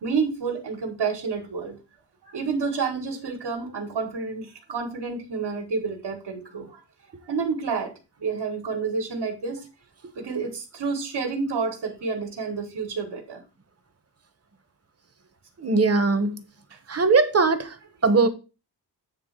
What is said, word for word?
meaningful, and compassionate world. Even though challenges will come, I'm confident confident humanity will adapt and grow. And I'm glad we are having conversation like this because it's through sharing thoughts that we understand the future better. Yeah. Have you thought about